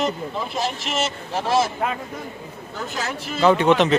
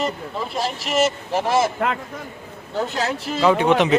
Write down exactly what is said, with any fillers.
नऊशे ऐंशी धन्यवाद. नऊशे ऐंशी गावठी कोथंबीर